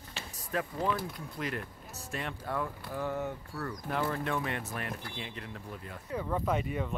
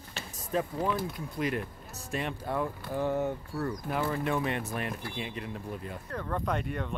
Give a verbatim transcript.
Step one completed. Stamped out of Peru. Now we're in no man's land if we can't get into Bolivia. I have a rough idea of like